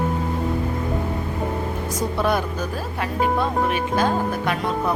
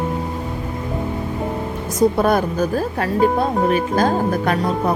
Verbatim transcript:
சூப்பராக இருந்தது. கண்டிப்பாக உங்கள் வீட்டில் அந்த கண்ணூர்